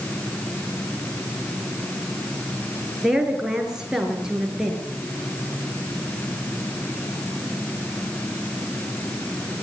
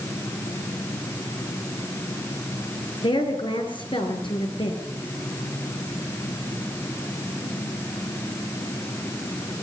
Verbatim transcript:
There the glance fell into her face.